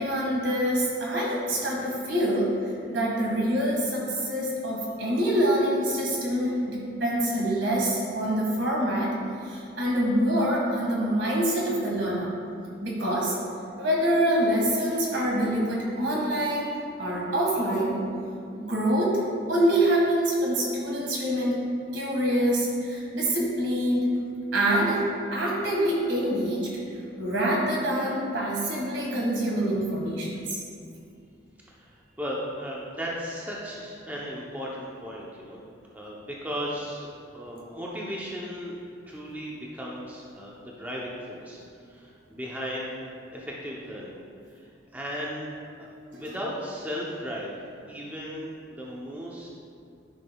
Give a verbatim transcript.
On this, I start to feel that the real success of any learning system depends less on the format and more on the mindset of the learner. Because whether lessons are delivered online or offline, growth only happens when students remain curious, disciplined, and actively engaged rather than passively consuming informations. Well, uh, that's such an important point, you know, uh, because uh, motivation truly becomes uh, the driving force behind effective learning. And uh, without self drive, even the most